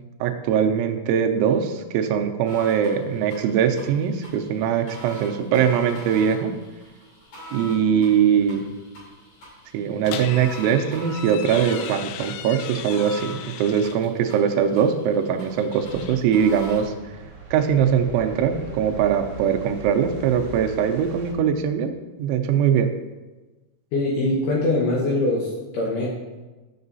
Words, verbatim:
actualmente dos, que son como de Next Destinies, que es una expansión supremamente vieja. Y sí, una es de Next Destinies y otra de Phantom Forces, algo así. Entonces como que solo esas dos, pero también son costosas y digamos casi no se encuentran como para poder comprarlas, pero pues ahí voy con mi colección bien, de hecho muy bien. Y, y cuéntame más de los torneos.